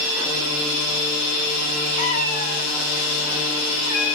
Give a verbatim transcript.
(no speech)